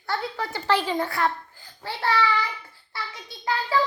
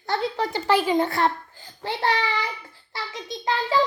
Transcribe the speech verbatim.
แล้วพี่ปอจะไปกันนะครับบ๊ายบายตามกันติดตามช่อง